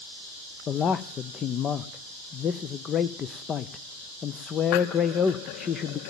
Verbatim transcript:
Alas, said King Mark, this is a great despite, and swear a great oath that she should be